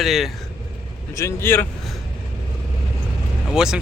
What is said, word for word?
John Deere восемьдесят